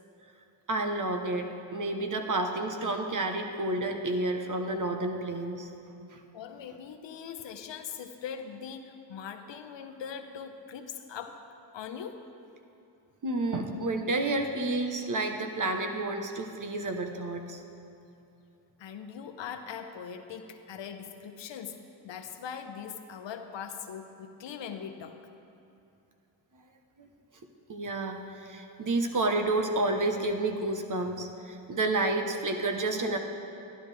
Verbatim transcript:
I'll log it. Maybe the passing storm carried colder air from the northern plains. Or maybe the session shifted the Martin winter to creeps up on you. Hmm, winter here feels like the planet wants to freeze our thoughts. And you are a poetic array descriptions. That's why this hour pass so quickly when we talk. Yeah, these corridors always give me goosebumps. The lights flicker just enough